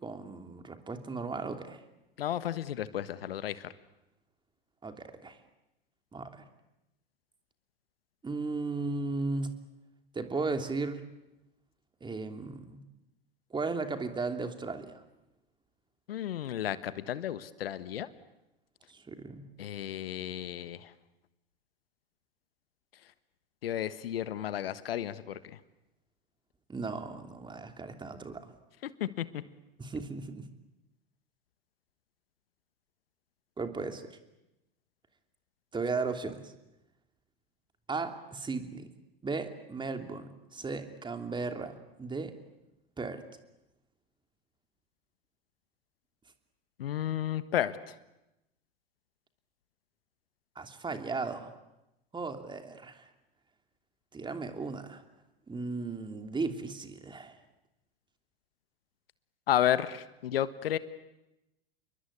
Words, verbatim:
¿Con respuesta normal o qué? No, fácil sin respuestas, a lo tryhard. Ok, ok. Vamos a ver. Mm, te puedo decir, eh, ¿cuál es la capital de Australia? Mm, la capital de Australia. Sí. Eh... Te iba a decir Madagascar y no sé por qué. No, no, Madagascar está en otro lado. ¿Cuál puede ser? Te voy a dar opciones. A, Sydney. B, Melbourne. C, Canberra. D, Perth. Mm, Perth. Has fallado. Joder. Tírame una. Mm, difícil. A ver, yo creo